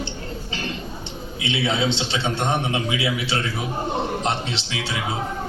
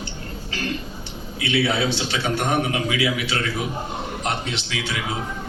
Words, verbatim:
ಇಲ್ಲಿಗೆ ಆಗಮಿಸಿರ್ತಕ್ಕಂತಹ ನನ್ನ ಮೀಡಿಯಾ ಮಿತ್ರರಿಗೂ ಆತ್ಮೀಯ ಸ್ನೇಹಿತರಿಗೂ